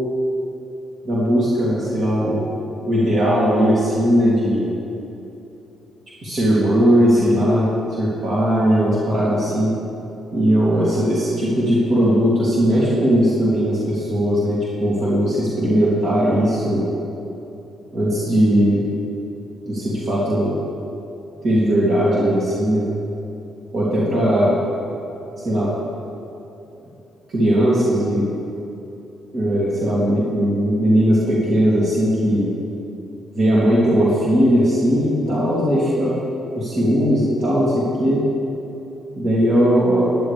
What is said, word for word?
na busca, sei lá, o o ideal ali, assim, né, de, tipo, ser mãe, sei lá, ser pai, umas paradas assim. E eu essa esse tipo de produto, assim, mexe com isso também nas pessoas, né, tipo, fazer você experimentar isso antes de de você de fato ter de verdade ali, assim, né. Ou até pra, sei lá, crianças e, eh, sei lá, meni meninas pequenas, assim, que vê a mãe ter uma filha, assim, e tal, daí fica com ciúmes e tal, não sei o quê. Daí eu